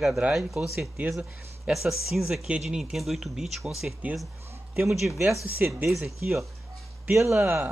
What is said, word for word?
Mega Drive, com certeza. Essa cinza aqui é de Nintendo oito bit, com certeza. Temos diversos C Ds aqui, ó, pela